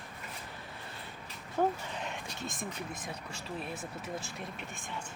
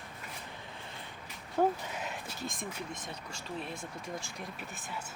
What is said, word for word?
О, такий сім п'ятдесят коштує, я заплатила чотири п'ятдесят.